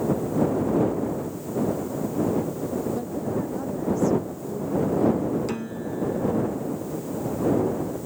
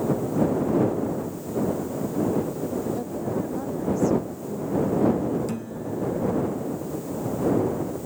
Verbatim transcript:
But there are others who have